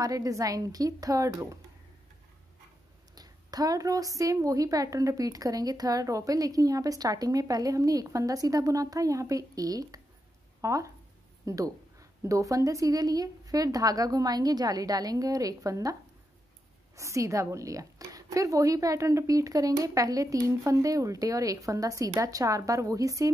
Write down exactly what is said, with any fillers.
हमारे डिज़ाइन की third row. Third row same वही पैटर्न रिपीट करेंगे थर्ड रो पे, लेकिन यहाँ पे स्टार्टिंग में पहले हमने एक फंदा सीधा बुना था, यहाँ पे एक और दो दो फंदे सीधे लिए, फिर धागा घुमाएंगे, जाली डालेंगे और एक फंदा सीधा बुन लिया। फिर वही पैटर्न रिपीट करेंगे, पहले तीन फंदे उल्टे और एक फंदा सीधा, चार बार वही सेम